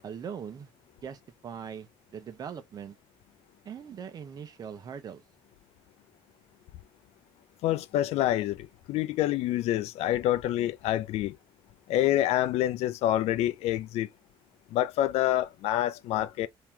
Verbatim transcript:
alone justify the development and the initial hurdles. For specialized critical uses, I totally agree. Air ambulances already exist, but for the mass market,